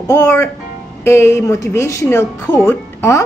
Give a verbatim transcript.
or a motivational quote, uh,